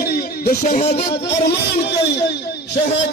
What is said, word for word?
शहादत अरमान कोई शहादत